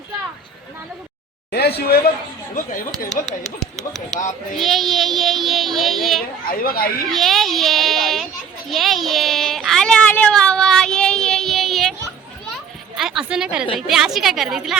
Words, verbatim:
हे शिव हे बघ बघ हे बघ हे बघ हे बघ हे बघ बापरे ये ये ये ये ये ये आई बघ आई ये ये ये ये आले आले वावा ये ये ये ये असं नाही करायचं ते अशी काय करते तिला